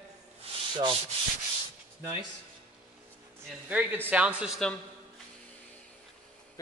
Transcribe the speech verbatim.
So, nice. And very good sound system.